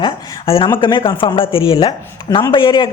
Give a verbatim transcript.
அது நமக்குமே கன்ஃபார்ம்டாக தெரியல. நம்ம ஏரியா